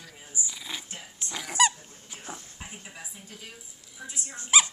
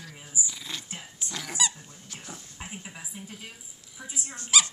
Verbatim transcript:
is dead. So that's a good way to do it. I think the best thing to do, purchase your own kit.